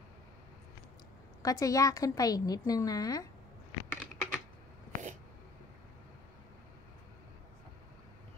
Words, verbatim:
ก็จะยากขึ้นไปอีกนิดนึงนะ